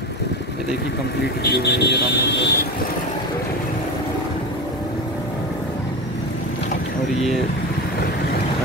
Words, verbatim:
ये देखिए complete view है ये रामनगर, और ये